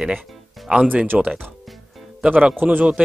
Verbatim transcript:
ね、安全状態と。だからこの状態